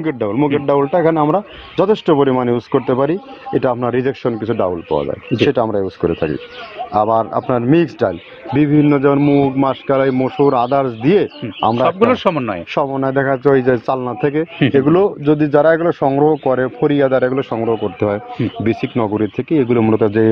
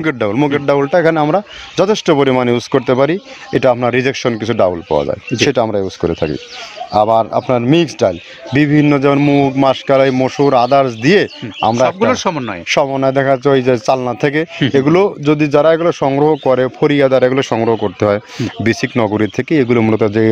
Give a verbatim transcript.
মুগের ডাউল মুগের ডাউলটা এখানে আমরা যথেষ্ট পরিমাণে ইউজ করতে পারি। এটা আপনার রিজেকশন কিছু ডাউল পাওয়া যায়, সেটা আমরা ইউজ করে থাকি। আবার আপনার মিক্স ডাল বিভিন্ন যেমন মুগ, মাসকলাই, মসুর, আদার্স দিয়ে আমরা সবগুলো সমন্বয় সমন্বয় দেখা যাচ্ছে ওই যে চালনা থেকে এগুলো যদি যারা এগুলো সংগ্রহ করে ফরিয়াদার এগুলো সংগ্রহ করতে হয় বেসিক নগরীর থেকে। এগুলো মূলত যে